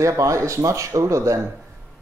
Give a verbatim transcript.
thereby is much older than